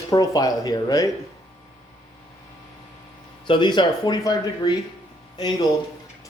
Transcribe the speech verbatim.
profile here, right? So these are forty-five degree angled